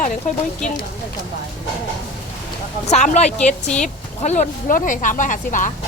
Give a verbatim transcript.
เดี๋ยวค่อยบ่กินสามร้อยเจ็ดสิบเขาลดลดให้สามร้อยห้าสิบบาท